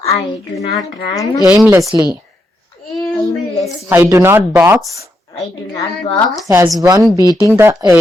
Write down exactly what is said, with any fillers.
I do not run aimlessly. aimlessly. I do not box I do not box as one beating the air.